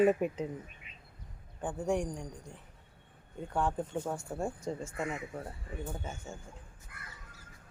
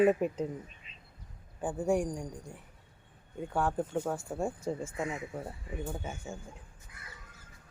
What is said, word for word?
పెట్టాను, పెద్దదయిందండి ఇది. ఇది కాపు ఎప్పుడు వస్తుందో చూపిస్తాను, అది కూడా ఇది కూడా కాసేద్ది.